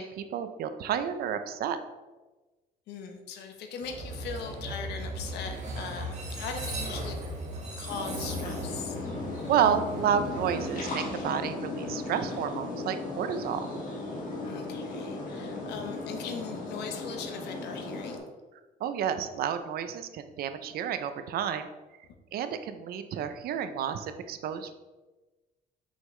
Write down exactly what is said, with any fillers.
people feel tired or upset. Hmm. So if it can make you feel tired and upset, um, how does it usually cause stress? Well, loud noises make the body release stress hormones like cortisol. Okay. Um, and can noise pollution affect our hearing? Oh, yes, loud noises can damage hearing over time, and it can lead to hearing loss if exposed